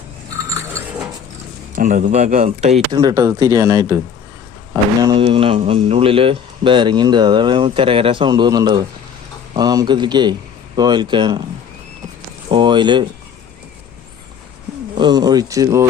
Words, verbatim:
ഉണ്ട്. ഇത് back tight ഉണ്ട് കേട്ടോ അത് തിരിയാനായിട്ട്. അതിനാണ് ഇങ്ങനെ അതിൻ്റെ ഉള്ളിൽ ബെയറിങ് ഉണ്ട്, അതാണ് കരകര സൗണ്ട് വന്നിട്ടുണ്ടാവുക. അത് നമുക്ക് ഇതിലേക്ക് ഓയിൽ ക്യാൻ ഓയിൽ ഒഴിച്ച്